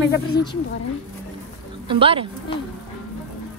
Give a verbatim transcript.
Mas é pra gente ir embora, né? Embora? É.